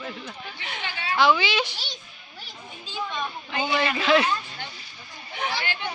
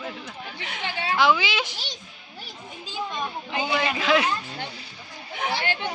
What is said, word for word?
A wish? Hindi po. Oh my God.